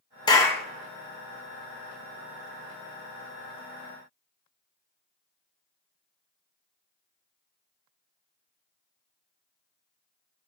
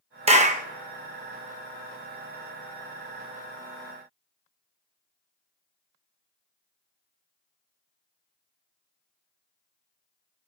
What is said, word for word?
(no speech)